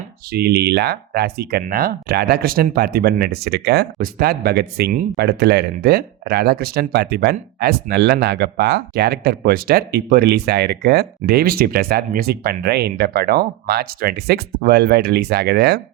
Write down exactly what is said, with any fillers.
ஸ்ரீலீலா, ராசி கண்ணா, ராதாகிருஷ்ணன் பார்த்திபன் நடிச்சிருக்க உஸ்தாத் பகத்சிங் படத்துல இருந்து ராதாகிருஷ்ணன் பார்த்திபன் அஸ் நல்ல நாகப்பா கேரக்டர் போஸ்டர் இப்போ ரிலீஸ் ஆயிருக்கு. தேவி ஸ்ரீ பிரசாத் மியூசிக் பண்ற இந்த படம் March twenty sixth world wide release ஆகுது.